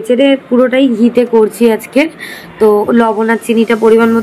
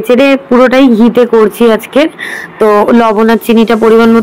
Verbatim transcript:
ছেড়ে পুরোটাই ঘিতে করছি আজকের। তো লবণ আর চিনিটা পরিমাণ